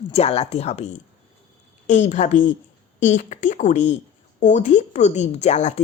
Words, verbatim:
জ্বালাতে হবে। এইভাবে একটি করে অধিক প্রদীপ জ্বালাতে